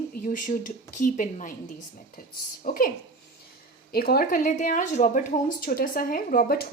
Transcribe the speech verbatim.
you should keep in mind these methods. Okay. एक और कर लेते हैं आज. रॉबर्ट होम्स छोटा सा है. रॉबर्ट